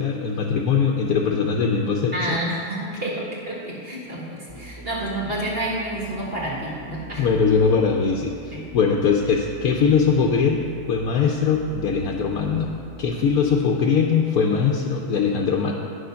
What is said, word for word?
El matrimonio interpersonal de los dos sexos. Ah, ok, ok, ok. No, pues, no, pues más bien ahí es uno para ti. Bueno, es uno para mí, sí. Bueno, entonces es, ¿qué filósofo griego fue maestro de Alejandro Magno? ¿Qué filósofo griego fue maestro de Alejandro Magno?